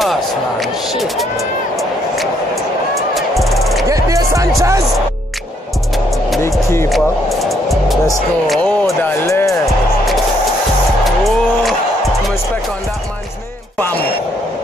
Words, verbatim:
Us, man. Shit, man. Get there, Sanchez. Big keeper. Let's go. Oh, that leg. Oh, I'm respect on that man's name. Bam.